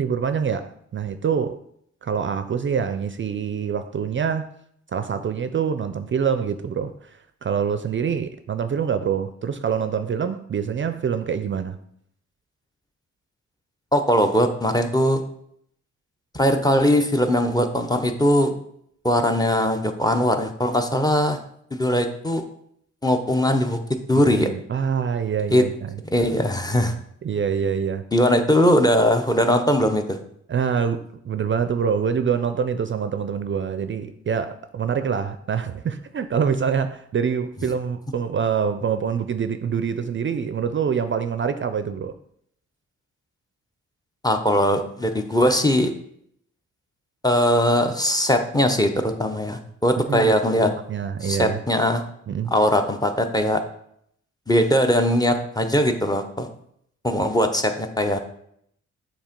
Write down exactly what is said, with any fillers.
Libur panjang ya? Nah itu kalau aku sih ya ngisi waktunya salah satunya itu nonton film gitu bro. Kalau lo sendiri nonton film nggak bro? Terus kalau nonton film biasanya film kayak gimana? Oh, kalau gue kemarin tuh terakhir kali film yang gue tonton itu keluarannya Joko Anwar ya. Kalau nggak salah judulnya itu Pengepungan di Bukit Duri ya. Ah iya iya It, iya iya. iya iya iya. Gimana itu lu udah udah nonton belum itu? Nah bener banget tuh bro. Gue juga nonton itu sama teman-teman gue. Jadi ya menarik lah. Nah kalau misalnya dari film Peng- eh, Pengepungan Bukit Duri Duri itu sendiri, menurut lo yang paling menarik apa itu bro? Ah, kalau dari gue sih eh setnya sih terutama ya. Gue tuh kayak Hmm, ngeliat tempatnya iya. setnya, Mm. aura tempatnya kayak beda dan niat aja gitu loh. Mau ngebuat setnya kayak